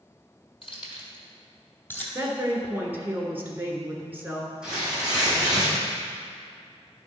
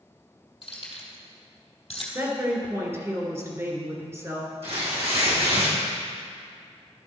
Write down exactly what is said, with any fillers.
That very point Hale was debating with himself.